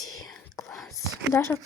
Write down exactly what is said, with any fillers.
Клас. Даша